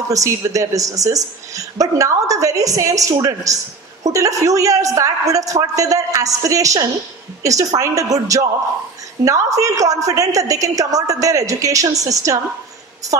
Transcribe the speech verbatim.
proceed with their businesses. But now the very same students who till a few years back would have thought that their aspiration is to find a good job, now feel confident that they can come out of their education system,